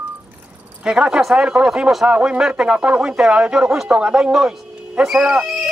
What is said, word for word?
que gracias a él conocimos a Wayne Merten, a Paul Winter, a George Winston, a Nick Noyes. Ese era